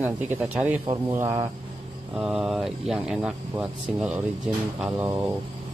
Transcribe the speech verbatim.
Nanti kita cari formula uh, yang enak buat single origin kalau